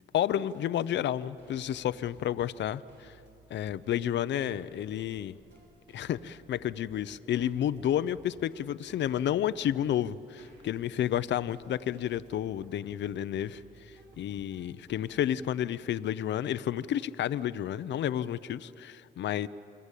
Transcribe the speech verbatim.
Obra de modo geral, não precisa ser só filme para eu gostar. É, Blade Runner, ele... Como é que eu digo isso? Ele mudou a minha perspectiva do cinema, não o antigo, o novo. Porque ele me fez gostar muito daquele diretor, o Denis Villeneuve. E fiquei muito feliz quando ele fez Blade Runner. Ele foi muito criticado em Blade Runner, não lembro os motivos, mas